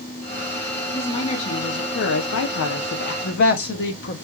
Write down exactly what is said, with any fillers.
These minor changes occur as byproducts of vivacity,